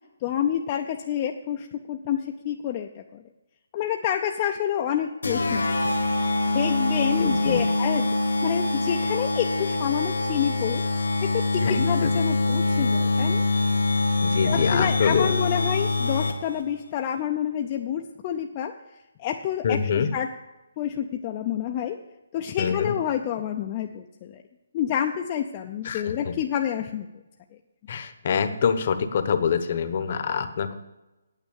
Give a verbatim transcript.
তো আমি তার কাছে প্রশ্ন করতাম সে কি করে এটা করে? আমার কা তার কাছে আসলে অনেক প্রশ্ন ছিল। দেখবেন যে হুম। অ্যা মানে যেখানেই একটু সামান্য চিনি পড়ুক, দেখবেন ঠিকইভাবে যেন পৌঁছে যায়, তাই না? জি, জি, তাছাড়া আসলেই। আমার মনে হয় দশ তলা বিশ তলা আমার মনে হয় যে বুর্জ খলিফা এত হুম, একশো হুম। ষাট পঁয়ষট্টি তলা মনে হয়। তো হুম, হুম। সেখানেও হয়তো আমার মনে হয় পৌঁছে যায়। আমি জানতে চাইতাম যে ওরা কিভাবে আসলে পৌঁছায় এখানে? একদম সঠিক কথা বলেছেন এবং আ আপনার